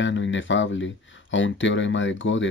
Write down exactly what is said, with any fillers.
inefable, a un teorema de Gödel